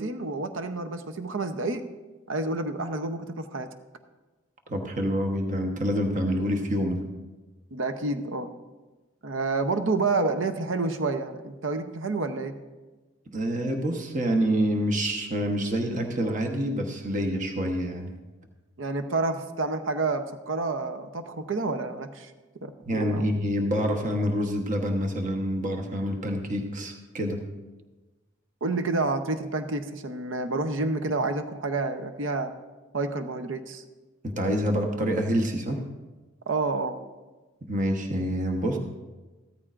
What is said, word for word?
ووطي عليه النار بس واسيبه خمس دقايق. عايز اقول لك بيبقى احلى سجق ممكن تاكله في حياتك. طب حلو أوي ده، أنت لازم تعملهولي في يوم. ده اكيد اه. آه، برضو بقى بقى ليا في الحلو شويه. انت ليك في الحلو ولا ايه؟ أه بص يعني مش مش زي الأكل العادي، بس ليا شوية يعني. يعني بتعرف تعمل حاجه مسكره طبخ وكده ولا مالكش فيها أوي؟ يعني بعرف أعمل رز بلبن مثلا، بعرف أعمل بانكيكس كده. قول لي كده على طريقه البانكيكس عشان بروح جيم كده وعايز اكل حاجه فيها هاي كربوهيدرات. أنت عايزها بقى بطريقة هيلسي صح؟ اه اه. ماشي بص.